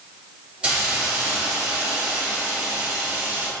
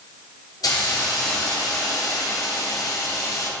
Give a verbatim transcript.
(no speech)